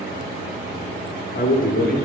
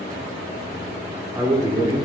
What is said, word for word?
I will be very